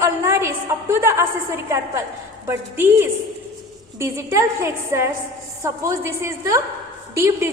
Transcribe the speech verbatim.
ulnaris up to the accessory carpal. But these digital flexors, suppose this is the deep